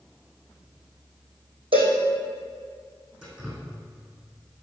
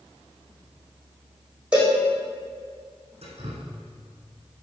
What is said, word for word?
(no speech)